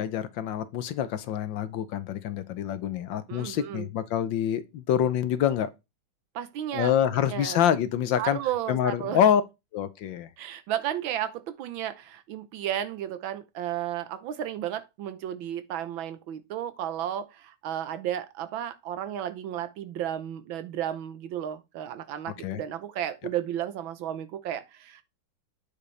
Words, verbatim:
Diajarkan alat musik nggak, Kak, selain lagu kan, tadi kan dari tadi lagu nih, alat Mmm, musik nih mhm. bakal diturunin juga nggak? Pastinya Eee, harus pastinya. bisa gitu misalkan Harus memang harus harus. oh, oke. Bahkan kayak aku tuh punya impian gitu kan, eee, aku sering banget muncul di timeline-ku itu kalau, eee, ada apa, orang yang lagi ngelatih drum eee, drum gitu loh ke anak-anak gitu Oke, dan aku kayak yap. udah bilang sama suamiku kayak